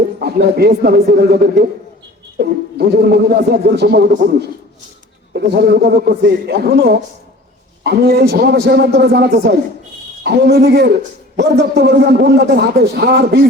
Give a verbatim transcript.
আপনারা ভেস্ট নামাইছিলেন যাদেরকে দুজন মহিলা আছে, একজন সম্ভবত পুরুষ, এদের সাথে যোগাযোগ করছি। এখনো আমি এই সমাবেশের মাধ্যমে জানাতে চাই, আওয়ামী লীগের পর্যাপ্ত পরিমাণ গুন্ডাদের হাতে সার বীজ